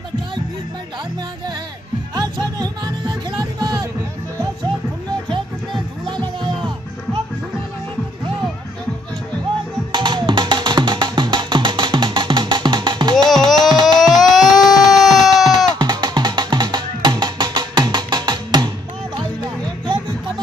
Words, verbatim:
बच्चा बीच में ढार में आ गए हैं, ऐसे नहीं मानेगा खिलाड़ी बात। ऐसे खुले थे, तुमने झूला लगाया, अब झूला लगा कर दिखाओ।